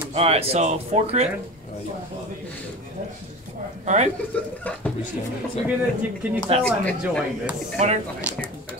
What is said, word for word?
All right, so four crit. All right. You're gonna, you, can you tell I'm enjoying this?